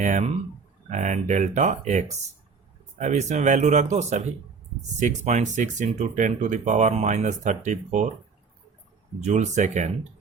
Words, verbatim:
M and delta x. अब इसमें value रख दो सभी। Six point six into ten to the power minus thirty four joule second